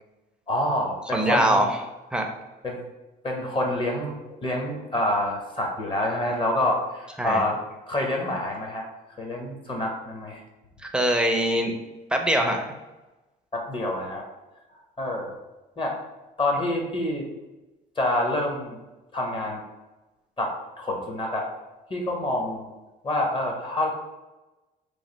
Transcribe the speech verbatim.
อ๋อขเป็นคนนยาวฮะเป็นเป็นคนเลี้ยงเลี้ยงเอ่อสัตว์อยู่แล้วใช่ไหมแล้วก็ใช่เอ่อเคยเลี้ยงหมาไหมฮะเคยเลี้ยงสุนัขบ้างไหมเคยแป๊บเดียวฮะแป๊บเดียวนะฮะเออเนี่ยตอนที่พี่จะเริ่มทำงานตัดขนสุนัขอะพี่ก็มองว่าเออถ้า